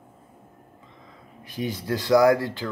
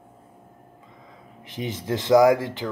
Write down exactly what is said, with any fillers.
She's decided to